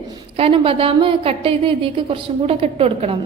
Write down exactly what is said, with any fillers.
കാരണം ബദാം കട്ട് ചെയ്ത് ഇതിലേക്ക് കുറച്ചും കൂടെ ഒക്കെ ഇട്ട് കൊടുക്കണം.